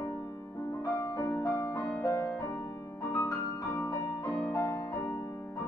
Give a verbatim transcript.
(no speech)